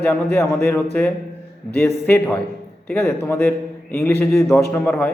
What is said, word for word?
জানো যে আমাদের হচ্ছে যে সেট হয়, ঠিক আছে, তোমাদের ইংলিশে যদি দশ নম্বর হয়